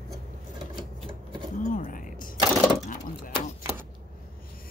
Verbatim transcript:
All right, that one's out.